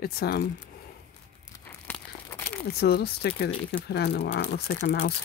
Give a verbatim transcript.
It's um, it's a little sticker that you can put on the wall. It looks like a mouse